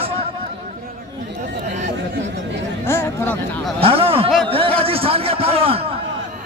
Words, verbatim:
hello Rajasthan के पहलवान